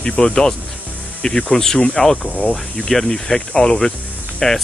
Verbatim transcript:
people it doesn't. If you consume alcohol, you get an effect out of it as